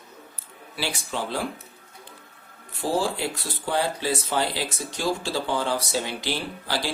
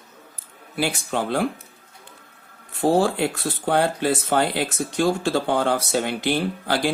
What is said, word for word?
Next problem. four x square plus five x cubed to the power of seventeen. Again